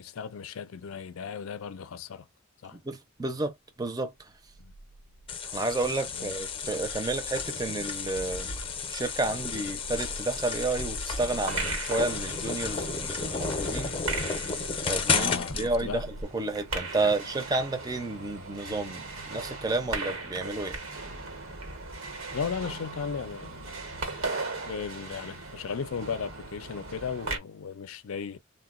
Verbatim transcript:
تستخدم الشات بدون اي داعي، وده برضه يخسرك. صح. بز- بالظبط بالظبط. انا عايز اقول لك، آه، اكمل لك حته ان ال- الشركه عندي ابتدت تدخل اي اي وتستغنى عن شويه الجونيورز الموجودين، اه الاي اي لا، دخل في كل حته. انت الشركه عندك ايه النظام؟ نفس الكلام ولا بيعملوا ايه؟ لا لا، انا الشركه عندي يعني ال- يعني شغالين في موبايل ابلكيشن وكده، و- ومش لاقي